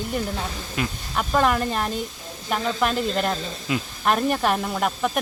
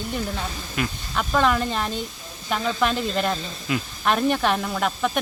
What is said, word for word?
ഇല്ലുണ്ടെന്ന് അറിഞ്ഞത്. അപ്പോഴാണ് ഞാൻ ഈ തങ്ങൾപ്പാൻ്റെ വിവരം അറിഞ്ഞത്. അറിഞ്ഞ കാരണം കൊണ്ട് അപ്പം